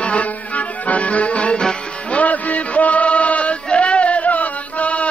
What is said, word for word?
Mosifo